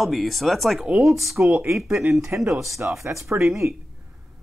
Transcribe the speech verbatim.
These. So that's like old school eight bit Nintendo stuff. That's pretty neat.